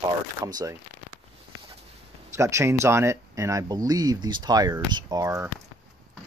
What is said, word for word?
car to come say. It's got chains on it, and I believe these tires are